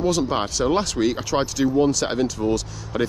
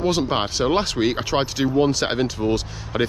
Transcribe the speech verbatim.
It wasn't bad. So last week I tried to do one set of intervals. I did